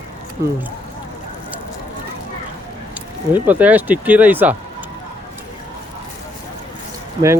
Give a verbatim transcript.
ഒരു പ്രത്യേക sticky റൈസാ. Mango